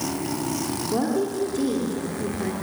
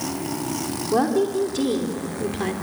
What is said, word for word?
Wealthy indeed, replied